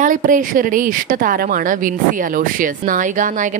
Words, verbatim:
മലയാളി പ്രേക്ഷകരുടെ ഇഷ്ടതാരമാണ് വിൻസി അലോഷ്യസ്. നായികാ നായകൻ